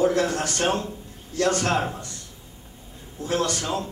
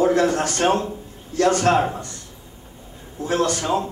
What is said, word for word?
organização e as armas. Com relação